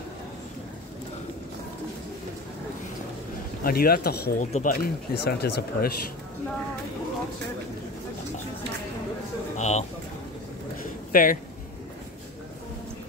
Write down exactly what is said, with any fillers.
Oh, do you have to hold the button? It's not just a push? No, I can watch it. I can choose not to. Oh. Fair.